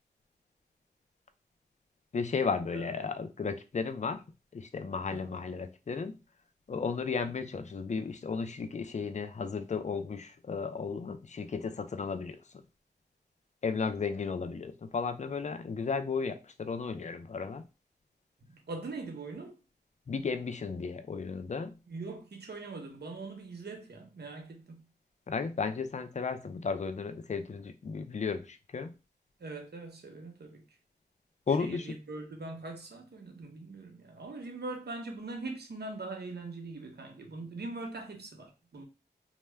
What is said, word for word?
Ve şey var böyle, eee, rakiplerim var. İşte mahalle mahalle rakiplerim. O onları yenmeye çalışıyoruz. Bir işte onun şirke şeyini hazırda olmuş, eee, olan şirketi satın alabiliyorsun. Emlak zengin olabiliyorsun falan filan böyle güzel bir oyun yapmışlar. Onu oynuyorum bu aralar. Adı neydi bu oyunun? Big Ambition diye oyunun adı. Yok, hiç oynamadım. Bana onu bir izlet ya. Merak ettim. Evet, bence sen seversin bu tarz oyunları sevdiğini dü- biliyorum çünkü. Evet, evet, severim tabii ki. Onun Şeyi dışı Rimworld'ü ben kaç saat oynadım bilmiyorum ya. Ama Rimworld bence bunların hepsinden daha eğlenceli gibi kanki. Bunun, Rimworld'de hepsi var. Bunun.